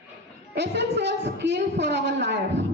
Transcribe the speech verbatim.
Essential skill for our life.